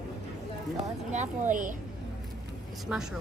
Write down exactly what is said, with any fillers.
No, it's Napoli. It's mushroom.